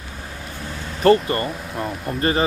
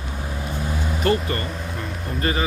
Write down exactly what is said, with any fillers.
더욱더 어, 범죄자